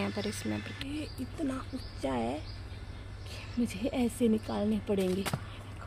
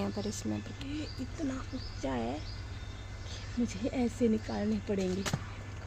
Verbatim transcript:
यहाँ पर इसमें ये इतना ऊंचा है, मुझे ऐसे निकालने पड़ेंगे।